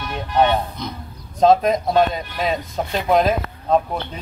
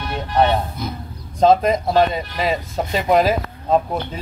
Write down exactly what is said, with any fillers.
ये आया है। साथ हमारे मैं सबसे पहले आपको दिल